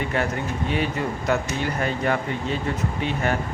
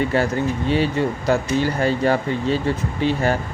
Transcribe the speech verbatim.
gathering, ये जो तातील है या फिर ये जो छुट्टी है